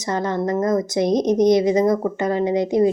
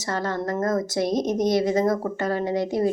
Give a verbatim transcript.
చాలా అందంగా వచ్చాయి. ఇది ఏ విధంగా కుట్టాలనేది అయితే